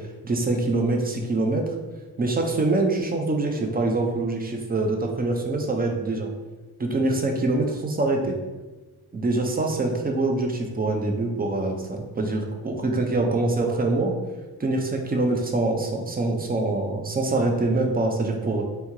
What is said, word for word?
les cinq kilomètres, six kilomètres, mais chaque semaine, tu changes d'objectif. Par exemple, l'objectif euh, de ta première semaine, ça va être déjà de tenir cinq kilomètres sans s'arrêter. Déjà, ça, c'est un très beau objectif pour un début, pour, euh, ça, on va dire, pour quelqu'un qui a commencé après un mois, tenir cinq kilomètres sans, sans, sans, sans, sans s'arrêter même pas, c'est-à-dire pour